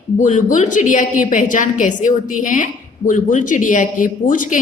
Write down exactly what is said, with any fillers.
बुलबुल चिड़िया की पहचान कैसे होती है? बुलबुल चिड़िया की पूंछ के